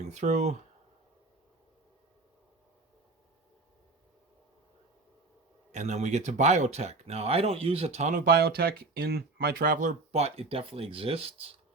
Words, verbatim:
through. And then we get to biotech. Now, I don't use a ton of biotech in my Traveler, but it definitely exists.